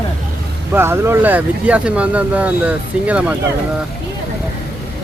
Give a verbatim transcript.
இப்போ அதில் உள்ள வித்தியாசம் வந்து அந்த அந்த சிங்கள மக்கள்